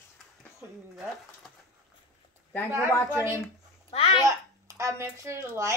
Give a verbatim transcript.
Clean it up. Thanks Bye, for watching. Bye. Bye. Uh, make sure to like.